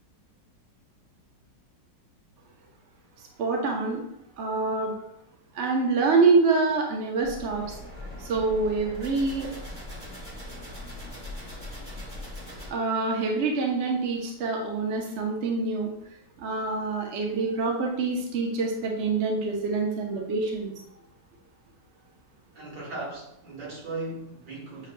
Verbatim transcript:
Spot on. Uh, and learning uh, never stops. So every uh, every tenant teaches the owner something new. Uh, every property teaches the tenant resilience and the patience. And perhaps that's why we could